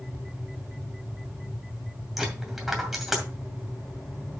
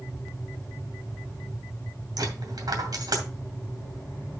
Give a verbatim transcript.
(no speech)